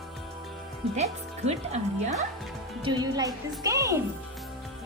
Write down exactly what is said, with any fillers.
That's good, Arya. Do you like this game?